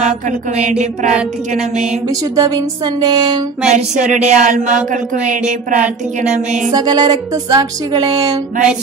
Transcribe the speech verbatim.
ആത്മാക്കൾക്ക് വേണ്ടി പ്രാർത്ഥിക്കണമേ. വിശുദ്ധ വിൻസെന്റ്, മരിച്ചവരുടെ ആത്മാക്കൾക്ക് വേണ്ടി പ്രാർത്ഥിക്കണമേ. സകല രക്തസാക്ഷികളെ,